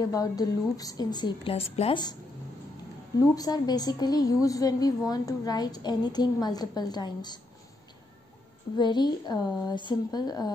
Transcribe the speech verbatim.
About the loops in C plus plus. Loops are basically used when we want to write anything multiple times. Very uh, simple. Uh,